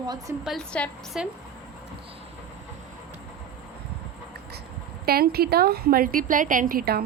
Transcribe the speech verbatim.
बहुत simple steps है। Tan theta multiply tan theta,